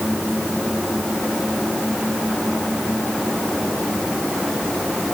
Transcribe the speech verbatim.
(no speech)